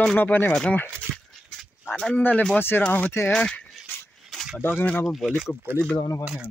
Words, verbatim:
नपर्ने भए त म आनन्दले बसेर आउँथेँ यार। डकुमेन्ट अब भोलिको भोलि बुझाउनु पर्ने।